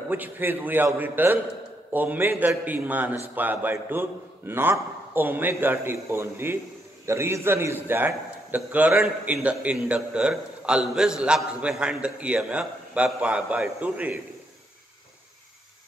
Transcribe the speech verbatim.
which phase we have written omega t minus pi by two, not omega t only. The reason is that the current in the inductor always lags behind the E M F by pi by two radians.